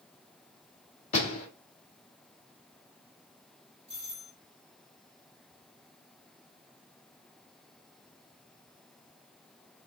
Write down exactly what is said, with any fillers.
(no speech)